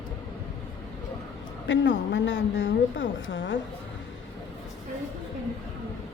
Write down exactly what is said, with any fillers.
เป็นหนองมานานแล้วหรือเปล่าคะ